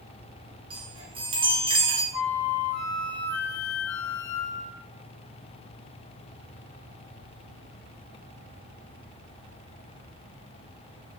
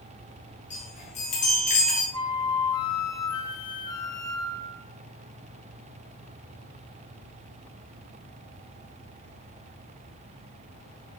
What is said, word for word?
(no speech)